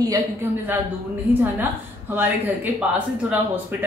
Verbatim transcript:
लिया क्योंकि हमें ज़्यादा दूर नहीं जाना, हमारे घर के पास ही थोड़ा हॉस्पिटल